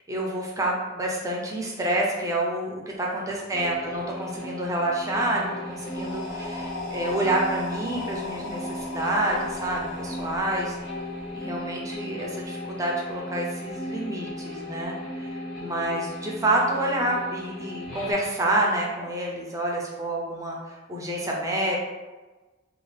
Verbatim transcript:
eu vou ficar bastante em estresse, que é o o que está acontecendo. Eu não estou conseguindo relaxar, não estou conseguindo, eh, olhar para mim, para as minhas necessidades, sabe, pessoais, e realmente essa dificuldade de colocar esses limites, né. Mas, de fato, olhar e e conversar, né, com eles: "Olha, se for alguma urgência médica"